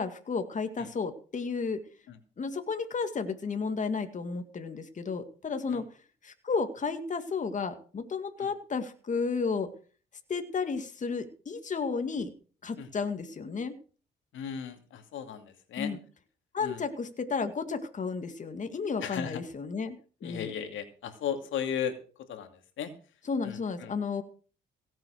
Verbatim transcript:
服を買い足うん。そうっていう、うん。ま、そこに関しては別に問題ないと思ってるんですけど、ただそのうん。服を買い足そうが、もともとあっうん。た服を捨てたりする以上に買っうん。ちゃうんですよね。うーん、あ、そうなんですうん。ね。さんちゃうん。く捨てたらごちゃく買うんですよね。意味わかんないですよね。ういえいん。えいえ、あ、そうそういうことなんですね。そうなんですそうなんです。あうんうん。の